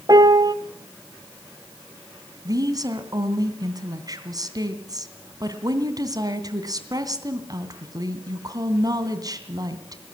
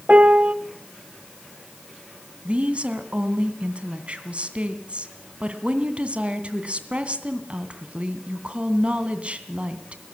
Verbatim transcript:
These are only intellectual states, but when you desire to express them outwardly, you call knowledge light.